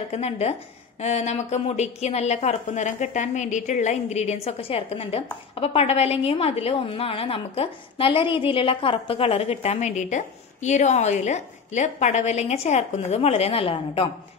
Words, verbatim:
ചേർക്കുന്നുണ്ട്. നമുക്ക് മുടിക്ക് നല്ല കറുപ്പ് നിറം കിട്ടാൻ വേണ്ടിയിട്ടുള്ള ഇൻഗ്രീഡിയൻസ് ഒക്കെ ചേർക്കുന്നുണ്ട്. അപ്പൊ പടവലങ്ങയും അതിൽ ഒന്നാണ്. നമുക്ക് നല്ല രീതിയിലുള്ള കറുപ്പ് കളർ കിട്ടാൻ വേണ്ടിയിട്ട് ഈ ഒരു ഓയിലില് പടവലങ്ങ ചേർക്കുന്നതും വളരെ നല്ലതാണ് കേട്ടോ.